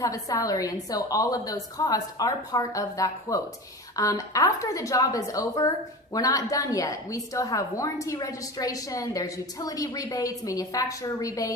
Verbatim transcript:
have a salary, and so all of those costs are part of that quote. Um, after the job is over, we're not done yet. We still have warranty registration, there's utility rebates, manufacturer rebates.